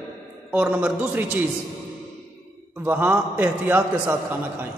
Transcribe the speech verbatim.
और नंबर दूसरी चीज़, वहाँ एहतियात के साथ खाना खाएं।